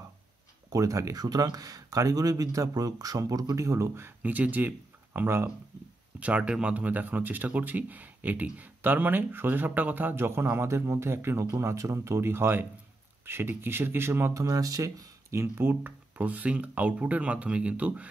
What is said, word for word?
করে থাকে। সুতরাং কারিগরি বিদ্যা প্রয়োগ সম্পর্কটি হলো নিচের যে আমরা চার্টের মাধ্যমে দেখানোর চেষ্টা করছি এটি। তার মানে সোজাসাপটা কথা, যখন আমাদের মধ্যে একটি নতুন আচরণ তৈরি হয় সেটি কিসের কিসের মাধ্যমে আসছে? ইনপুট, প্রসেসিং, আউটপুটের মাধ্যমে কিন্তু